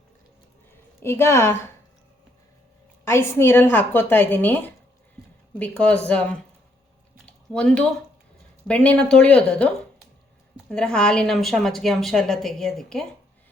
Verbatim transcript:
ಈಗ ಐಸ್ ನೀರಲ್ಲಿ ಹಾಕ್ಕೋತಾ ಇದ್ದೀನಿ. ಬಿಕಾಸ್ ಒಂದು ಬೆಣ್ಣೆನ ತೊಳೆಯೋದದು, ಅಂದರೆ ಹಾಲಿನ ಅಂಶ ಮಜ್ಜಿಗೆ ಅಂಶ ಎಲ್ಲ ತೆಗಿಯೋದಕ್ಕೆ.